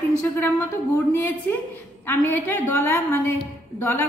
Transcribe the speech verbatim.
তিনশো গ্রাম মতো গুড় নিয়েছি। আমি এটা দলা মানে দলা